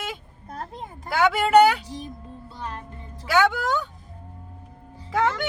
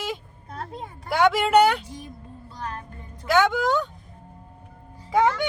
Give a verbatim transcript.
കാബിയുടെ Kaab Kabi